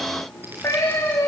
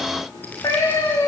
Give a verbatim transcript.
(no speech)